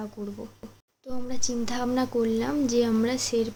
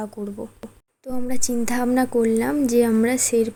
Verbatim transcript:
করব। তো আমরা চিন্তা ভাবনা করলাম যে আমরা শেরপা